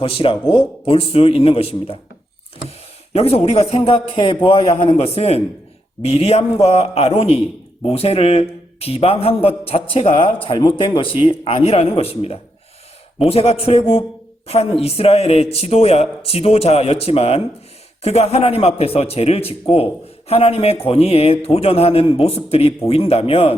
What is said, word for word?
것이라고 볼 수 있는 것입니다. 여기서 우리가 생각해 보아야 하는 것은 미리암과 아론이 모세를 비방한 것 자체가 잘못된 것이 아니라는 것입니다. 모세가 출애굽한 이스라엘의 지도야, 지도자였지만 그가 하나님 앞에서 죄를 짓고 하나님의 권위에 도전하는 모습들이 보인다면